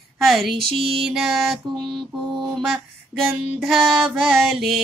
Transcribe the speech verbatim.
ಅರಿಶಿನ ಕುಂಕುಮ ಗಂಧವಲೆ